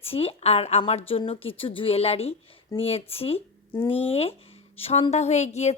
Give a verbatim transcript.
আর আমার জন্য কিছু জুয়েলারি নিয়েছি। নিয়ে সন্ধ্যা হয়ে গিয়ে